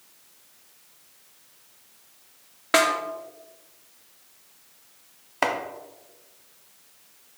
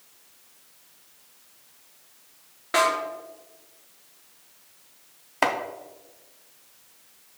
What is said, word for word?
(no speech)